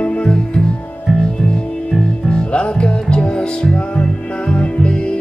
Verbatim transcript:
like I just lost my